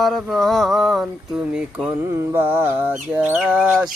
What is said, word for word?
তুমি কোন বাজা